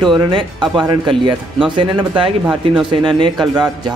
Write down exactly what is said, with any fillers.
ने अपहरण कर लिया था। नौसेना ने बताया कि भारतीय नौसेना ने कल रात